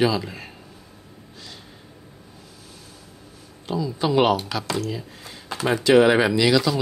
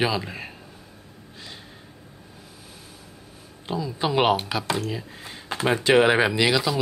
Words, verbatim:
ยอดเลยต้องต้องลองครับอย่างเงี้ยมาเจออะไรแบบนี้ก็ต้อง